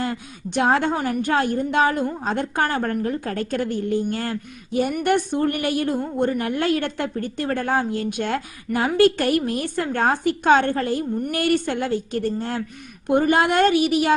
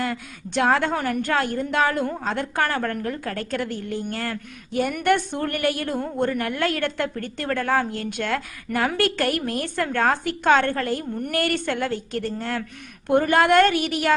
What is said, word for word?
ஜாதகம் நன்றா இருந்தாலும் அதற்கான பலன்கள் கிடைக்கிறது இல்லைங்க. எந்த சூழ்நிலையிலும் ஒரு நல்ல இடத்தை பிடித்து விடலாம் என்ற நம்பிக்கை மேசம் ராசிக்காரர்களை முன்னேறி செல்ல வைக்குதுங்க. பொருளாதார ரீதியாக